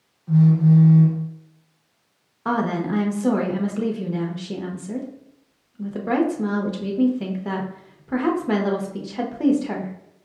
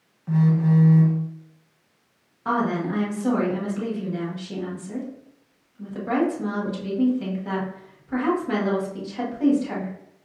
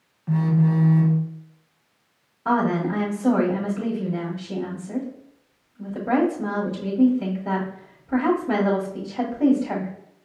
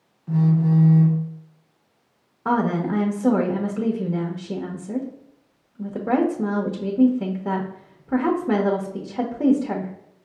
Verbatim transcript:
"Ah, then, I am sorry I must leave you now," she answered, with a bright smile which made me think that perhaps my little speech had pleased her.